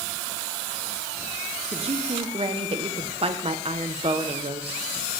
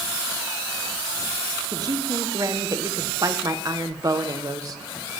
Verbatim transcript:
Did you think, Granny, that you could bite my iron bow in a roast?